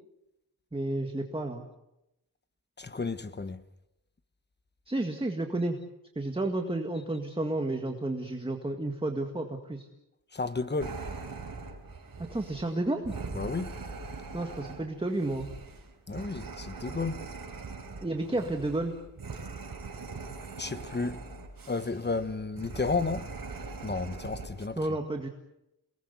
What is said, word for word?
mais je l'ai pas là. Tu le connais, tu le connais. Si, je sais que je le connais, parce que j'ai déjà entendu, entendu son nom, mais j'ai entendu, je l'entends une fois, deux fois, pas plus. Charles de Gaulle. Attends, c'est Charles de Gaulle? Bah oui. Non, je pensais pas du tout à lui, moi. Ah oui, c'est de Gaulle. Il y avait qui après de Gaulle? Je sais plus. Euh, euh, Mitterrand, non? Non, Mitterrand c'était bien après. Non, non, pas du tout.